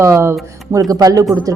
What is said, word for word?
உங்களுக்கு பல்லு கொடுத்துருக்கு.